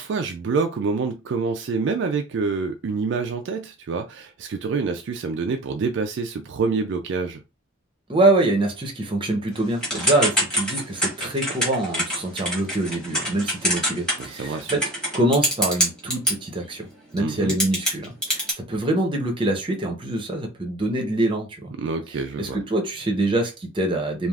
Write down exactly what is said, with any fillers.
Parfois, je bloque au moment de commencer, même avec, heu, une image en tête, tu vois? Est-ce que tu aurais une astuce à me donner pour dépasser ce premier blocage? Ouais, ouais, il y a une astuce qui fonctionne plutôt bien. Déjà, il faut que tu te dises que c'est très courant, hein, de se sentir bloqué au début, hein, même si tu es motivé. Ouais, ça me En rassure. fait, commence par une toute petite action, même si elle Mmh. est minuscule, hein. Ça peut vraiment débloquer la suite et en plus de ça, ça peut te donner de l'élan, tu vois? OK, je Est-ce que vois. toi, tu sais déjà ce qui t'aide à démarrer